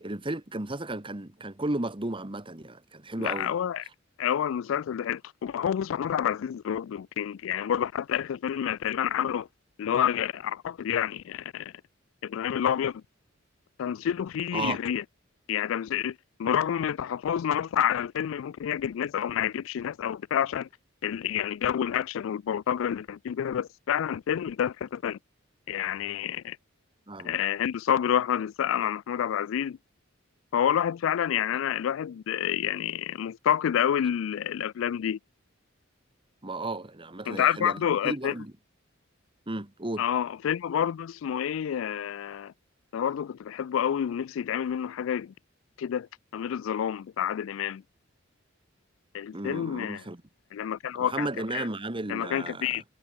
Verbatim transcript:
الفيلم كان المسلسل كان كان كان كله مخدوم عامة يعني، كان حلو لا قوي. هو هو المسلسل ده حلو. هو بص محمود عبد العزيز برضه كينج يعني، برضه حتى آخر فيلم تقريبا عمله اللي هو أعتقد يعني آه، إبراهيم الأبيض، تمثيله فيه اه غير يعني. تمثيل برغم من تحفظنا مثلا على الفيلم ممكن يعجب ناس أو ما يعجبش ناس أو بتاع، عشان ال- يعني جو الأكشن والبلطجة اللي كان فيه كده، بس فعلا الفيلم ده في حتة تانية يعني. فعلا. آه، هند صبري وأحمد السقا مع محمود عبد العزيز. فهو الواحد فعلا يعني، أنا الواحد آه، يعني مفتقد أوي ال- الأفلام دي. ما اه يعني عامة أنت هي عارف حلوة جدا، برضه حلوة الفيلم، قوي. امم قول. اه فيلم برضه اسمه ايه آه، ده برضه كنت بحبه قوي ونفسي يتعمل منه حاجة كده، أمير الظلام بتاع عادل إمام. الفيلم مم، آه، ممكن. لما كان هو كان محمد كفيف، إمام عامل لما كان كفيف. آه،